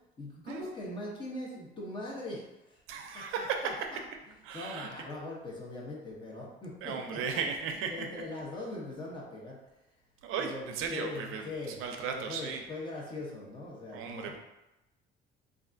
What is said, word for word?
¿Y crees Caimán? ¿Quién es tu madre? No, no golpes, obviamente, pero... ¡Hombre! Entre las dos empezaron a pegar. ¡Ay! ¿En serio? Sí, sí, maltrato, fue, sí. Fue gracioso, ¿no? O sea, hombre.